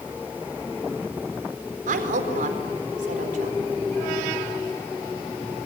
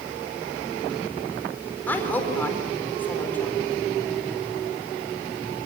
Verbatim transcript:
I hope not.